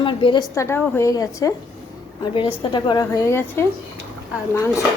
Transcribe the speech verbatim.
আমার বেরেস্তাটাও হয়ে গেছে, আমার বেরেস্তাটা করা হয়ে গেছে আর মাংস